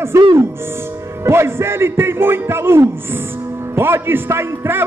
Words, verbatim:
Jesus, pois ele tem muita luz. Pode estar em trevas